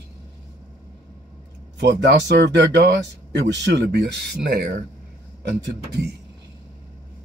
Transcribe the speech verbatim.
For if thou serve their gods, it would surely be a snare unto thee.